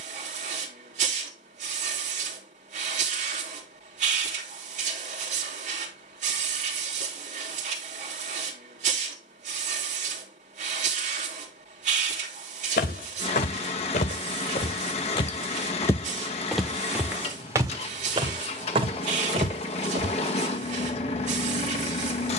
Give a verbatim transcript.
(no speech)